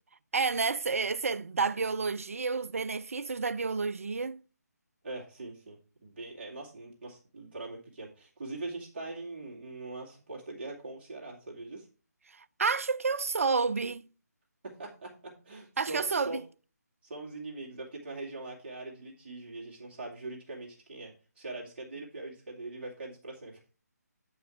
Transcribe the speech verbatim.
É, né? Cê, cê- da biologia, os benefícios da biologia. É, sim, sim. Bem, é, nossa, nossa, litoral é muito pequeno. Inclusive, a gente tá em, em uma suposta guerra com o Ceará, sabia disso? Acho que eu soube. Acho que eu Som- soube. som- Somos inimigos. É porque tem uma região lá que é área de litígio e a gente não sabe juridicamente de quem é. O Ceará diz que é dele, o Piauí diz que é dele e vai ficar disso pra sempre.